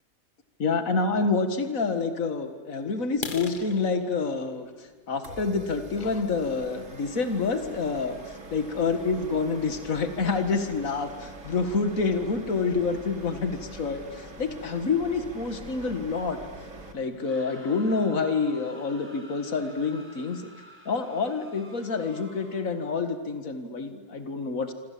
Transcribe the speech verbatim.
Yeah, and now I'm watching uh, like uh, everyone is posting like uh, after the thirty-first uh, December, uh, like Earth is gonna destroy, and I just laugh, bro. Who did? Who told you Earth is gonna destroy? Like everyone is posting a lot. Like uh, I don't know why uh, all the peoples are doing things. All all the peoples are educated and all the things, and why I don't know what's